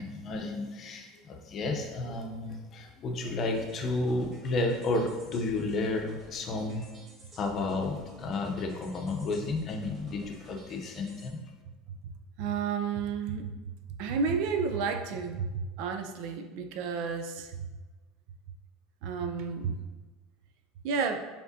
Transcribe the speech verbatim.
Imagine. But yes, um, would you like to learn or do you learn some about uh, Greco-Roman wrestling? I mean, did you practice anything? Um, I maybe I would like to, honestly, because um, yeah,